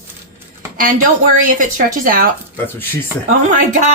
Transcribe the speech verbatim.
And don't worry if it stretches out. That's what she said. Oh my God.